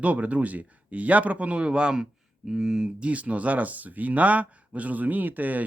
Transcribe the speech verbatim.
Добре, друзі, я пропоную вам, дійсно, зараз війна, ви ж розумієте,